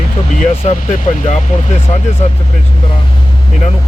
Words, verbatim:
B S F ਤੇ Punjab police ਦੇ ਸਾਂਝੇ ਸਰਚ ਆਪਰੇਸ਼ਨ ਦੌਰਾਨ ਇਹਨਾਂ ਨੂੰ